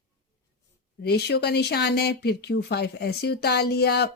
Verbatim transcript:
ratio का निशान है, फिर क्यू फाइव ऐसे उतार लिया,